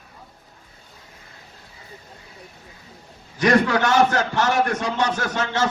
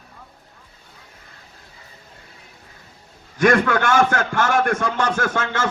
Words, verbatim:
जिस प्रकार से अठारह दिसंबर से संघर्ष